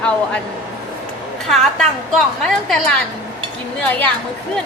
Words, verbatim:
เอาอันขาตั้งกล่องมาตั้งแต่ร้านกินเนื้อย่างมื้อคืน